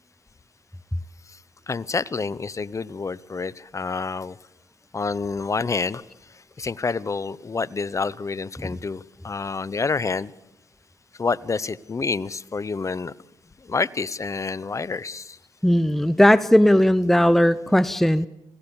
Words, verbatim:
Unsettling is a good word for it. Uh, on one hand, it's incredible what these algorithms can do. Uh, on the other hand, what does it mean for human artists and writers? Hmm, that's the million dollar question.